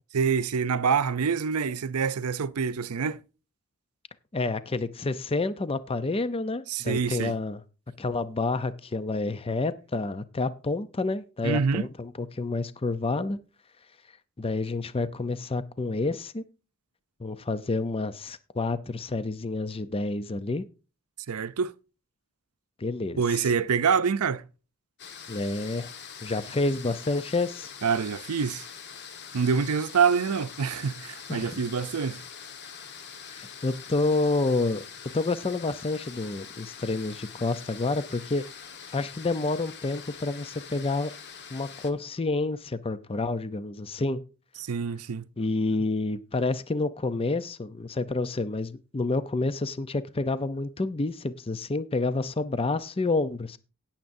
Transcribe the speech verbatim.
Sei, sei, na barra mesmo, né? E você desce até seu peito, assim, né? É aquele que você senta no aparelho, né? Daí Sei, tem sei. a, aquela barra que ela é reta até a ponta, né? Daí a Uhum. ponta é um pouquinho mais curvada. Daí a gente vai começar com esse. Vamos fazer umas quatro sériezinhas de dez ali. Certo. Pô, esse aí Beleza. é pegado, hein, cara? É, já fez bastante esse? Cara, já fiz. Não deu muito resultado ainda, não. Mas já fiz bastante. Eu tô, eu tô gostando bastante do- dos treinos de costa agora, porque acho que demora um tempo para você pegar uma consciência corporal, digamos assim. Sim, sim. E parece que no começo, não sei para você, mas no meu começo eu sentia que pegava muito bíceps, assim, pegava só braço e ombros.